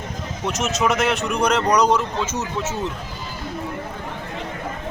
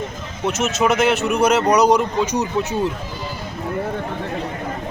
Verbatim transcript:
প্রচুর ছোট থেকে শুরু করে বড় গরু প্রচুর প্রচুর।